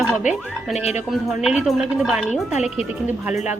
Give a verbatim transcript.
হবে, মানে এরকম ধরনেরই তোমরা কিন্তু বানিও, তাহলে খেতে কিন্তু ভালো লাগবে।